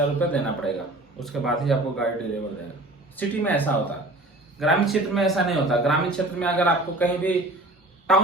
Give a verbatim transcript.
रुपये देना पड़ेगा, उसके बाद ही आपको गाड़ी डिलीवर देगा। सिटी में ऐसा होता है, ग्रामीण क्षेत्र में ऐसा नहीं होता। ग्रामीण क्षेत्र में अगर आपको कहीं भी